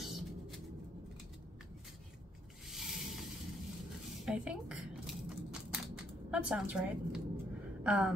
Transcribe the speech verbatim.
I think that sounds right. Um,